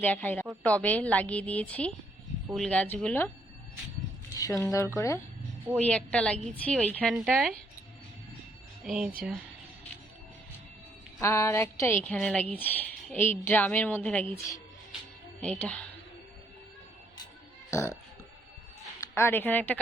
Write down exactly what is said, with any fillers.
দেখাই, টবে লাগিয়ে দিয়েছি ফুল গাছগুলো সুন্দর করে। ওই একটা লাগিয়েছি ওইখানটায়, এই যে, আর একটা এখানে লাগিয়েছি, এই ড্রামের মধ্যে লাগিয়েছি এইটা, আর এখানে একটা